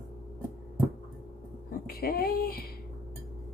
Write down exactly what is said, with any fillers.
Okay.